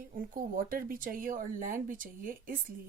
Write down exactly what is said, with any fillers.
उनको वाटर भी चाहिए और लैंड भी चाहिए, इसलिए